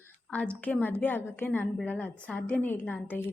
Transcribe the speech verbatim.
ಅದಕ್ಕೆ ಮದುವೆ ಆಗೋಕ್ಕೆ ನಾನು ಬಿಡಲ್ಲ, ಅದು ಸಾಧ್ಯನೇ ಇಲ್ಲ ಅಂತ ಹೇಳಿ